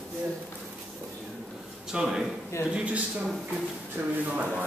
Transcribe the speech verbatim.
Yeah. Tony, yeah. Could you just um, give, tell me your nightlight?